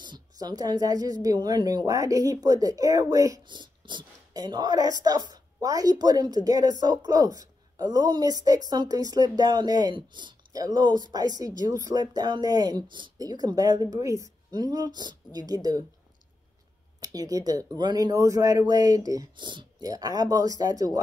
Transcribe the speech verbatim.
Sometimes I just be wondering, why did he put the airway and all that stuff? Why he put them together so close? A little mistake, something slipped down there, and a little spicy juice slipped down there, and you can barely breathe. Mm-hmm. You get the you get the runny nose right away. The, the eyeballs start to